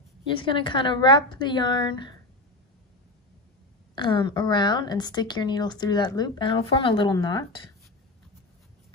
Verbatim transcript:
You're just gonna kind of wrap the yarn um, around and stick your needle through that loop, and it'll form a little knot.